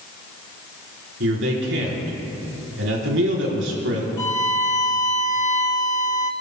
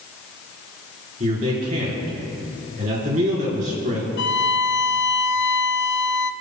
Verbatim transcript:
Here they camped, and at the meal that was spread